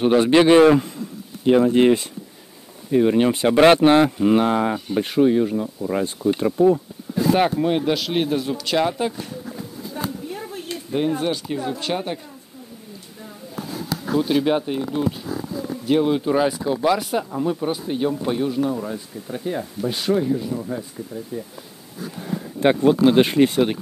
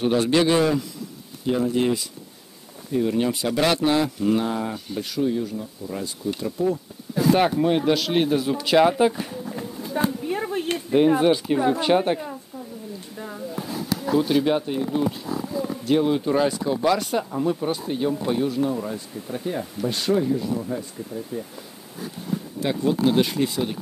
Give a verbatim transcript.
Туда сбегаю, я надеюсь, и вернемся обратно на большую южно-уральскую тропу. Итак, мы дошли до зубчаток, там первый есть, до инзерских зубчаток. Тут ребята идут, делают уральского барса, а мы просто идем по южно-уральской тропе, большой южно-уральской тропе. Так, вот мы дошли все-таки